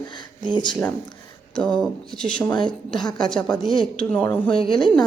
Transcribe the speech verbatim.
দিয়েছিলাম। তো কিছু সময় ঢাকা চাপা দিয়ে একটু নরম হয়ে গেলেই না